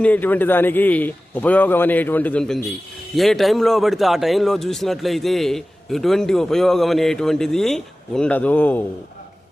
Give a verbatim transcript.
అనేటువంటి దానికి ఉపయోగం అనేటువంటిది ఉంటుంది. ఏ టైంలో పడితే ఆ టైంలో చూసినట్లయితే ఎటువంటి ఉపయోగం అనేటువంటిది ఉండదు.